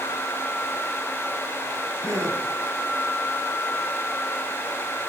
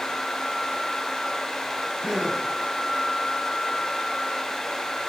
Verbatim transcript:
Hmm.